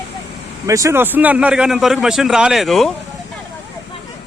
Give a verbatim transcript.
Machine వస్తుంది అంటున్నారు కానీ ఇంతవరకు మెషిన్ రాలేదు.